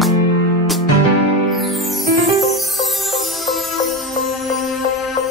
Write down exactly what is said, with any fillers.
(no speech)